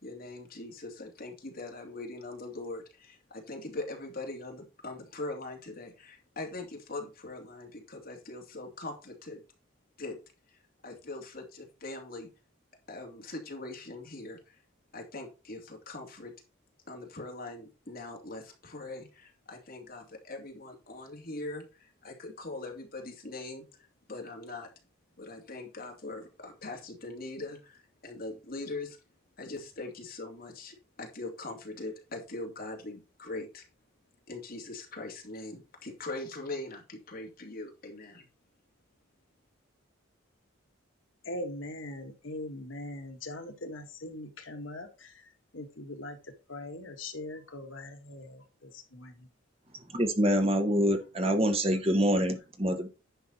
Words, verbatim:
your name, Jesus. I thank you that I'm waiting on the Lord. I thank you for everybody on the on the prayer line today. I thank you for the prayer line because I feel so comforted. I feel such a family um, situation here. I thank you for comfort on the prayer line. Now let's pray. I thank God for everyone on here. I could call everybody's name, but I'm not. But I thank God for uh, Pastor Danita and the leaders. I just thank you so much. I feel comforted. I feel godly great. In Jesus Christ's name. Keep praying for me and I'll keep praying for you. Amen. Amen. Amen. Jonathan, I see you come up. If you would like to pray or share, go right ahead this morning. Yes, ma'am, I would. And I want to say good morning, Mother